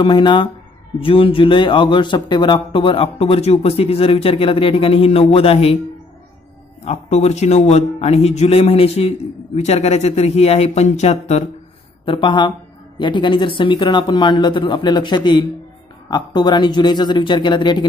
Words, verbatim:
महिना जून, जुलै, August, September, October. ऑक्टोबरची उपस्थिती जर विचार केला तर या ठिकाणी ही नव्वद आहे, ऑक्टोबरची नव्वद. आणि ही जुलै महिन्याची विचार करायचा तर ही आहे पंच्याहत्तर. तर पहा या ठिकाणी जर समीकरण आपण मांडलं तर आपल्या लक्षात येईल ऑक्टोबर आणि जुलैचा जर विचार केला तर या ठिकाणी